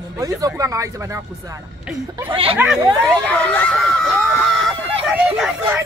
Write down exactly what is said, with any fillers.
Oyizo kubanga bayize bana kuzala.